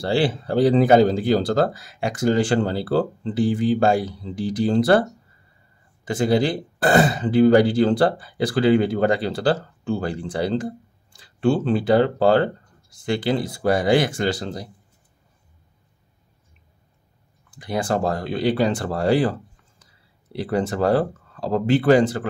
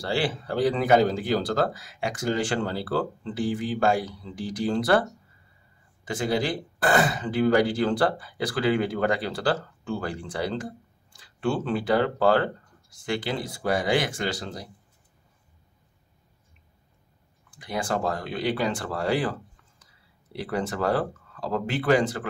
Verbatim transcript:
है। अब यो निकाल्यो भने के हुन्छ त एक्सिलरेसन भनेको dv बाई dt हुन्छ। त्यसैगरी dv बाई dt हुन्छ, यसको डेरिभेटिभ गर्दा के हुन्छ त टू भइदिन्छ हैन त, to metre per second square है एक्सिलरेसन चाहिँ। यहाँसम्म भयो, यो ए को एन्सर भयो है, यो ए को एन्सर भयो। अब बी को एन्सरको